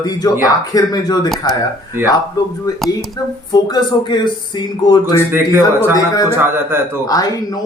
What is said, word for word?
जो yeah. आखिर में जो दिखाया yeah. आप लोग जो एकदम फोकस होके इस सीन को कुछ देखते हो अचानक कुछ आ जाता है तो आई नो